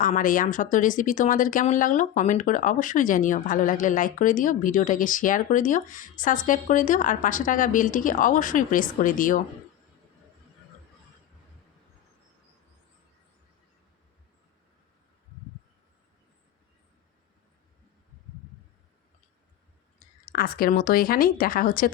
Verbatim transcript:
আমার এই আমসত্ত্ব রেসিপি তোমাদের কেমন লাগলো কমেন্ট করে অবশ্যই জানিও। ভালো লাগলে লাইক করে দিও, ভিডিওটাকে শেয়ার করে দিও, সাবস্ক্রাইব করে দিও আর পাশে থাকা বেলটিকে অবশ্যই প্রেস করে দিও। আজকের মতো এখানেই দেখা হচ্ছে।